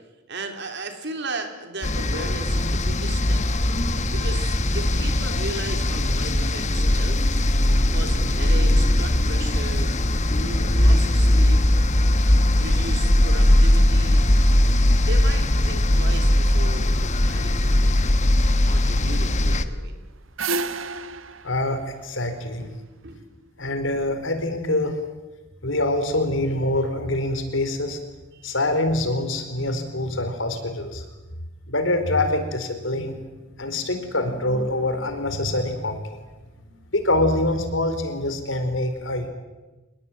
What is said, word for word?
And I, I feel like that awareness is the biggest step. Because if people realize how money affects health, cause headaches, blood pressure, loss of sleep, reduced productivity, they might think twice before contributing to it. Uh, exactly. And uh, I think uh, we also need more green spaces, silent zones near schools and hospitals, better traffic discipline, and strict control over unnecessary honking. Because even small changes can make a